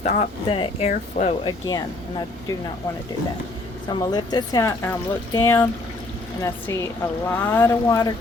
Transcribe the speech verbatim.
stop the airflow again, and I do not want to do that. So I'm going to lift this out, and I'm going to look down, and I see a lot of water